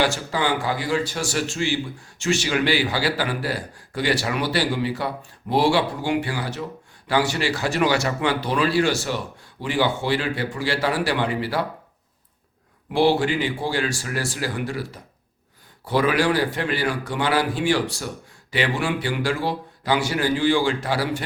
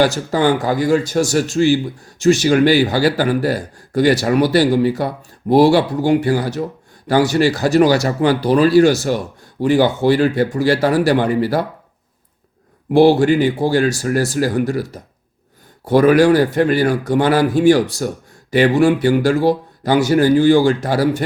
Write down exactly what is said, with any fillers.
적당한 가격을 쳐서 주입, 주식을 매입하겠다는데 그게 잘못된 겁니까? 뭐가 불공평하죠? 당신의 카지노가 자꾸만 돈을 잃어서 우리가 호의를 베풀겠다는데 말입니다. 모 그린이 고개를 설레설레 흔들었다. 코를레오네 패밀리는 그만한 힘이 없어. 대부는 병들고 당신은 뉴욕을 다른